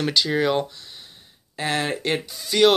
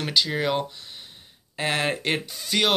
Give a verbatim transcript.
material, and it feels